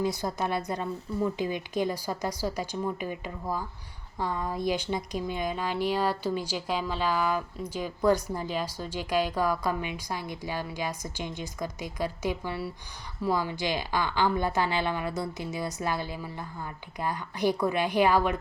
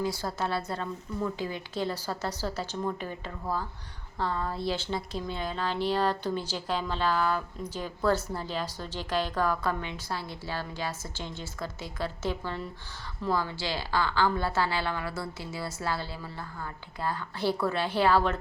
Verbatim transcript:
मी स्वतःला जरा मोटिवेट केलं, स्वतः स्वतःचे मोटिवेटर व्हा, यश नक्की मिळेल. आणि तुम्ही जे काय मला जे पर्सनली असो जे काय कमेंट सांगितल्या म्हणजे असं चेंजेस करते कर ते पण म्हणजे अंमलात आणायला मला दोन तीन दिवस लागले. म्हणलं हां ठीक आहे, हे करूया, हे आवड